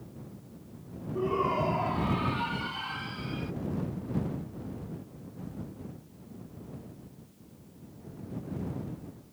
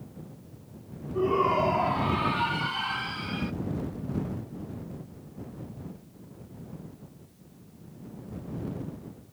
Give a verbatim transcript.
(no speech)